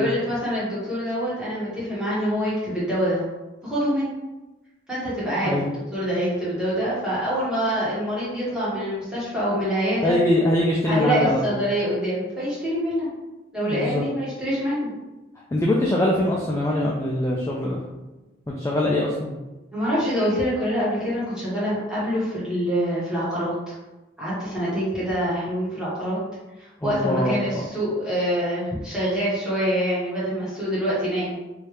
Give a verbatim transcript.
يقول لك مثلا الدكتور دوت انا متفق معاه ان هو يكتب الدواء ده، فخده منه. فانت تبقى عارف ايوه، الدكتور ده هيكتب الدواء ده، فاول ما المريض يطلع من المستشفى او من العياده هيجي هيجي يشتري من هيلاقي عندي على طول. الصيدليه قدامه فيشتري منك. لو لقاها ليه ما بالظبط. يشتريش منك؟ انت كنت شغاله فين اصلا يا مريم قبل الشغل ده؟ كنت شغاله ايه اصلا؟ ما اعرفش اذا قلت لك ولا لا، قبل كده انا كنت شغاله قبله في ال- في العقارات. قعدت سنتين كده حلوين في العقارات، وقت ما كان الله. السوق آه، شغال شويه، يعني بدل ما السوق دلوقتي نايم.